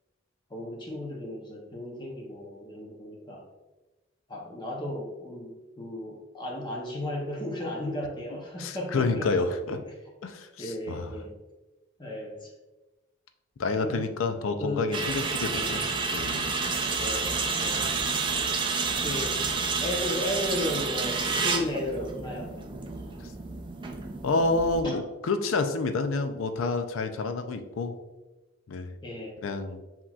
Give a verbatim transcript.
어, 그 친구들이면서 병 생기고 이런 거 보니까, 아, 나도, 음, 그, 안, 안심할 그런 건 아닌 것 같아요. 그러니까요. 예, 아, 예, 예. 나이가 아니, 드니까 더 건강에 그, 신경 쓰게 되죠. 예, 그, 애들, 애들은 뭐, 키우는 애들 없나요? 어, 그렇진 않습니다. 그냥 뭐 다 잘 자라나고 있고, 네. 예, 그냥